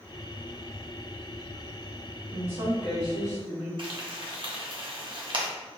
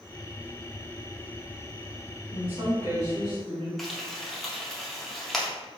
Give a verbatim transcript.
In some cases, the